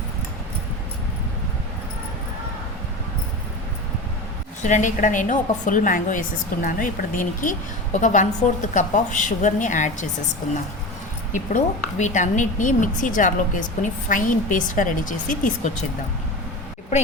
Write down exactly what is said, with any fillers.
చూడండి, ఇక్కడ నేను ఒక ఫుల్ మ్యాంగో వేసేసుకున్నాను. ఇప్పుడు దీనికి ఒక వన్ ఫోర్త్ కప్ ఆఫ్ షుగర్ని యాడ్ చేసేసుకుందాం. ఇప్పుడు వీటన్నిటిని మిక్సీ జార్లోకి వేసుకుని ఫైన్ పేస్ట్గా రెడీ చేసి తీసుకొచ్చేద్దాం.